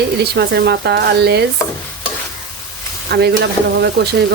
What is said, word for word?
ইলিশ মাছের মাথা আর লেজ আমি এগুলো ভালোভাবে কষে নেব।